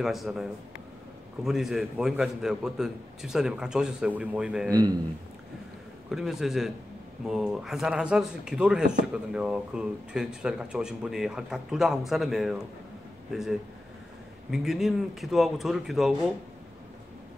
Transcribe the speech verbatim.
가시잖아요. 그분이 이제 모임 가진다고 어떤 집사님을 같이 오셨어요, 우리 모임에. 음. 그러면서 이제 뭐 한 사람 한 사람씩 기도를 해주셨거든요. 그 집사님 같이 오신 분이 다 둘 다 한국 사람이에요. 근데 이제 민규님 기도하고 저를 기도하고